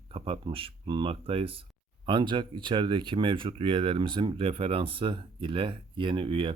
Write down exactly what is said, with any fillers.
kapatmış bulunmaktayız. Ancak içerideki mevcut üyelerimizin referansı ile yeni üye